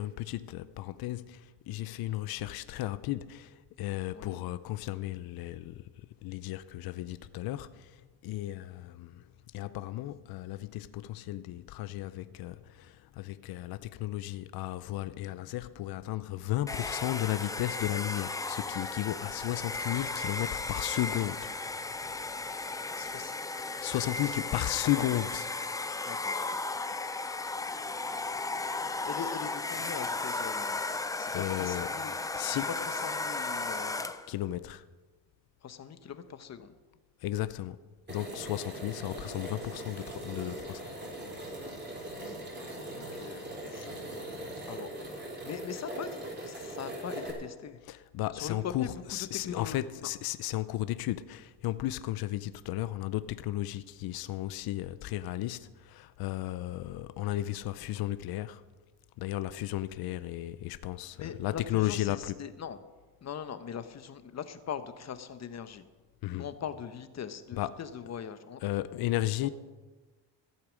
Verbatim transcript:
Une petite parenthèse, j'ai fait une recherche très rapide euh, pour euh, confirmer les, les dires que j'avais dit tout à l'heure. Et, euh, et apparemment, euh, la vitesse potentielle des trajets avec, euh, avec euh, la technologie à voile et à laser pourrait atteindre vingt pour cent de la vitesse de la lumière, ce qui équivaut à soixante mille kilomètres par seconde. soixante mille kilomètres par seconde. Euh, six kilomètres. trois cent mille kilomètres par seconde. Exactement. Donc soixante mille, ça représente vingt pour cent de trois cents. Ah bon. Mais, mais ça n'a pas, pas été testé. Bah, c'est en cours. C'est, en fait, c'est, c'est en cours d'étude. Et en plus, comme j'avais dit tout à l'heure, on a d'autres technologies qui sont aussi euh, très réalistes. Euh, on a les vaisseaux à fusion nucléaire. D'ailleurs, la fusion nucléaire est, est je pense, mais la, la technologie fusion, la plus... C'est... Non, non, non, non, mais la fusion... Là, tu parles de création d'énergie. Mm-hmm. Nous, on parle de vitesse, de bah, vitesse de voyage. On... Euh, énergie,